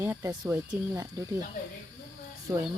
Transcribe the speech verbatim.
เนี่ยแต่สวยจริงแหละดูดิสวย